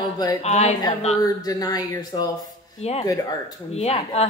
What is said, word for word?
but don't ever deny yourself yeah. good art when you yeah, find it.